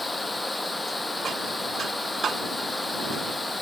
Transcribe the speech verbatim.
(no speech)